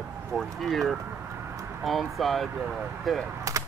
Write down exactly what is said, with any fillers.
for here onside uh, head.